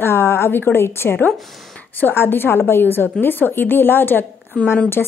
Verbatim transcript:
అవి కూడా ఇచ్చారు. సో అది చాలా బాగా యూజ్ అవుతుంది. సో ఇది ఇలా మనం జస్ట్